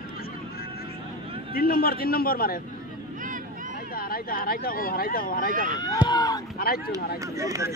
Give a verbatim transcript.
তিন নম্বর তিন নম্বর মারে হারাইতা হারাইতা হারাইতা হারাইতা হারাইতা হারাইছো হারাইছো